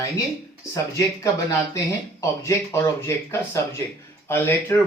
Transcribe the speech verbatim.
आएंगे। सब्जेक्ट का बनाते हैं ऑब्जेक्ट और ऑब्जेक्ट का सब्जेक्ट। A letter